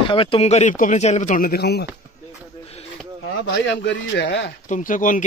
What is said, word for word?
अबे तुम गरीब को अपने चैनल पे थोड़ा दिखाऊंगा। हाँ भाई हम गरीब है, तुमसे कौन